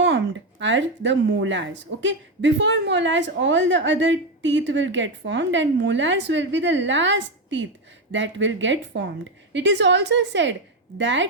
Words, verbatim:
formed are the molars. Okay, before molars all the other teeth will get formed, and molars will be the last teeth that will get formed. It is also said that